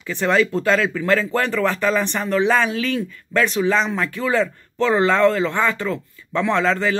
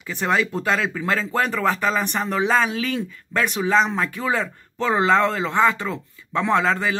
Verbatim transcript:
que se va a disputar el primer encuentro. Va a estar lanzando Lance Lynn versus Lance McCullers por los lados de los Astros. Vamos a hablar de